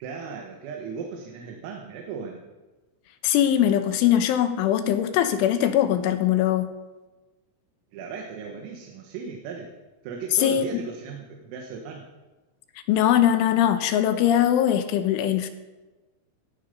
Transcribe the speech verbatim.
Claro, claro. Y vos cocinás el pan, mirá qué bueno. Sí, me lo cocino yo. ¿A vos te gusta? Si querés te puedo contar cómo lo hago. La verdad estaría buenísimo, sí, dale. Pero que todos los días te Sí. cocinás un, pe- un pedazo de pan. No, no, no, no. Yo lo que hago es que el